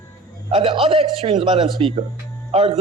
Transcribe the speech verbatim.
At the other extremes, Madam Speaker, are